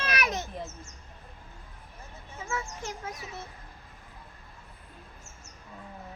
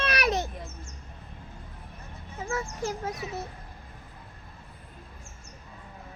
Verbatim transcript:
Bakit ba sini?